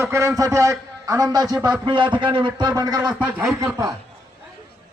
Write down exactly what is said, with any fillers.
शेतकऱ्यांसाठी एक आनंदाची बातमी या ठिकाणी विठ्ठल बनगर वस्ता जाहीर करतात।